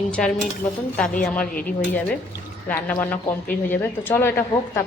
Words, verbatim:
তিন চার মিনিট মতন, তাহলেই আমার রেডি হয়ে যাবে, রান্না বান্না কমপ্লিট হয়ে যাবে। তো চলো এটা হোক।